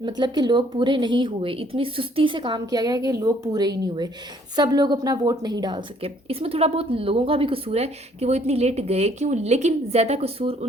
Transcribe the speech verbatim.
मतलब कि लोग पूरे नहीं हुए, इतनी सुस्ती से काम किया गया कि लोग पूरे ही नहीं हुए, सब लोग अपना वोट नहीं डाल सके। इसमें थोड़ा बहुत लोगों का भी कसूर है कि वो इतनी लेट गए क्यों, लेकिन ज़्यादा कसूर